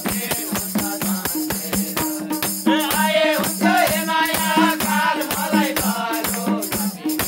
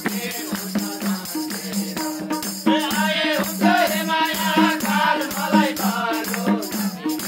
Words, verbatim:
(no speech)